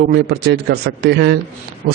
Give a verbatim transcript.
में परचेज कर सकते हैं।